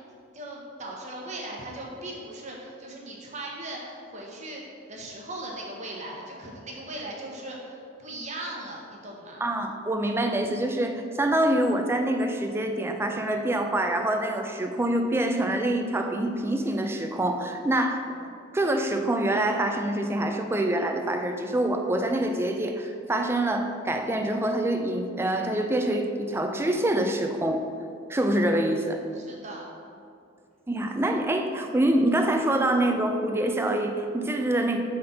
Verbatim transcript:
就导致了未来它就并不是就是你穿越回去的时候的那个未来了，就可能那个未来就是不一样了，你懂吗？啊，我明白你的意思，就是相当于我在那个时间点发生了变化，然后那个时空又变成了另一条平平行的时空，那这个时空原来发生的事情还是会原来的发生，只是我我在那个节点发生了改变之后，它就引呃它就变成一条支线的时空，是不是这个意思？是的。哎呀，那你哎，我觉得你刚才说到那个蝴蝶效应，你记不记得那个？